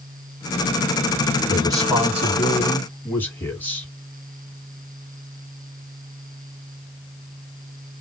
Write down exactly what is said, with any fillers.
The responsibility was his.